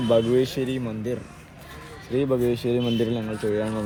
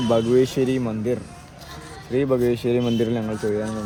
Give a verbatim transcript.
ഭഗവേശ്വരി മന്ദിർ ശ്രീ ഭഗവേശ്വരി മന്ദിറിൽ ഞങ്ങൾ തൊഴാൻ